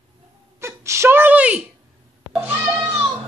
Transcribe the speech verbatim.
Charlie!